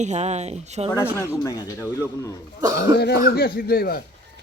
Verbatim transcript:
হ্যাঁ সর্বনাশ ঘুম ভেঙে যায়, এটা হইলো কোনো